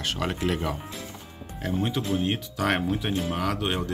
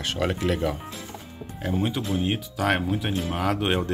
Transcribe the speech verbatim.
Olha que legal. É muito bonito, tá? É muito animado. É o